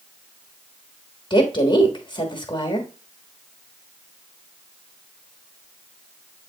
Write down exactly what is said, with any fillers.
"Dipped in ink," said the squire.